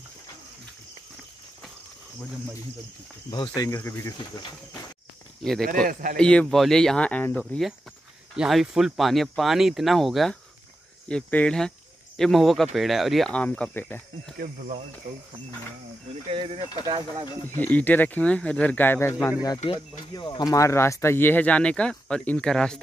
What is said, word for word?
बहुत सही video shoot करते। ये देखो ये बॉलिया यहाँ एंड हो रही है, यहाँ भी फुल पानी है, पानी इतना हो गया। ये पेड़ है, ये महुआ का पेड़ है और ये आम का पेड़ है। ईंटें रखे हुए हैं, इधर गाय भैंस बांध जाती है। हमारा रास्ता ये है जाने का और इनका रास्ता